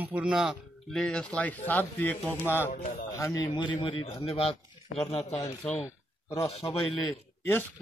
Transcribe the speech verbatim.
सम्पूर्णले यसलाई साथ दिएकोमा हामी मुरी मुरी धन्यवाद गर्न चाहन्छौँ र सबैले यस